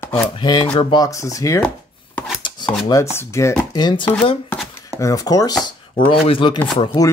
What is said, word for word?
uh, hanger boxes here. So let's get into them. And of course, we're always looking for Julio